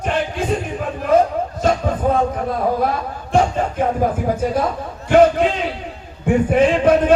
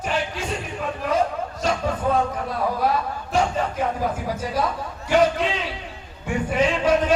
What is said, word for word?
चाहे किसी भी पद में हो, सब पर सवाल करना होगा, तब जाके आदिवासी बचेगा, क्योंकि